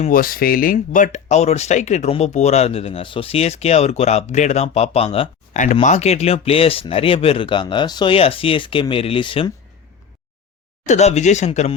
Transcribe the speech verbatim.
Was failing. But அவரோட strike rate ரொம்ப புவராக இருந்ததுங்க. ஸோ சிஎஸ்கே அவருக்கு ஒரு அப்கிரேட் தான் பார்ப்பாங்க. அண்ட் மார்க்கெட்லேயும் பிளேயர்ஸ் நிறைய பேர் இருக்காங்க. ஸோ யா சிஎஸ்கே மே ரிலீஸ் ஹிம். அடுத்ததாக விஜய் சங்கர்